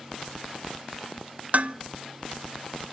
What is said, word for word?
(no speech)